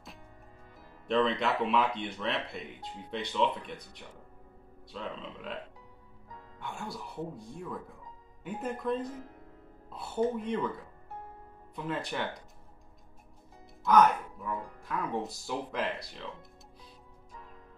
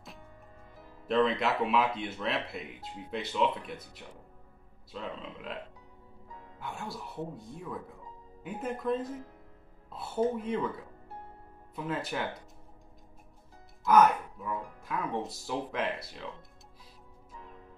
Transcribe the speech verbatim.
During Gakumaki's rampage, we faced off against each other. That's right, I remember that. Wow, that was a whole year ago. Ain't that crazy? A whole year ago from that chapter. Wow, bro. Time goes so fast, yo.